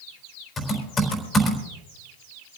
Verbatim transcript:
(no speech)